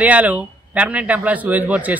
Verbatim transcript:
ఏరియాలో permanent employees veg board చేసి